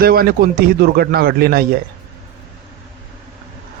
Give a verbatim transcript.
सुदैवाने कोणतीही दुर्घटना घडली नाही आहे.